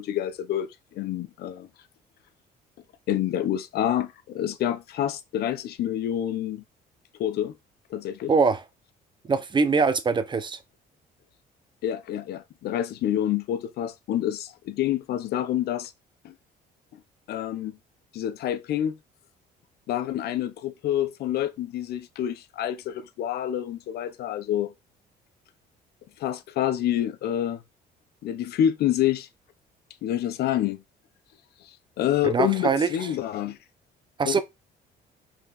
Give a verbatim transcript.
als Award in, äh, in der U S A. Es gab fast dreißig Millionen Tote, tatsächlich. Oh, noch viel mehr als bei der Pest. Ja, ja, ja, dreißig Millionen Tote fast. Und es ging quasi darum, dass ähm, diese Taiping waren eine Gruppe von Leuten, die sich durch alte Rituale und so weiter, also fast quasi, äh, die fühlten sich, wie soll ich das sagen, äh, unbezwingbar. Ach so.